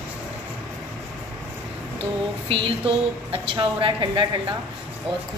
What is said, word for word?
तो फील तो अच्छा हो रहा है, ठंडा ठंडा, और